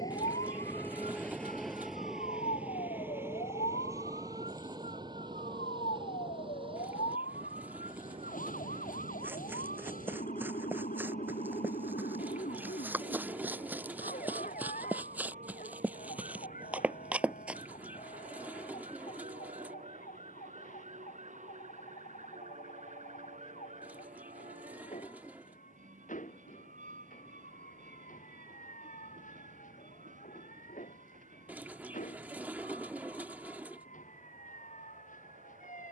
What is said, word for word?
(no speech)